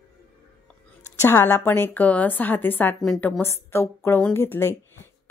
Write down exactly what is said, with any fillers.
चहाला पण एक सहा ते सात मिनटं मस्त उकळवून घेतलंय.